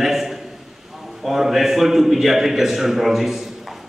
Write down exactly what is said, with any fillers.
or refer to pediatric gastroenterologist.